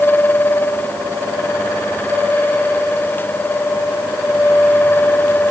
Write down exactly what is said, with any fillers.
(no speech)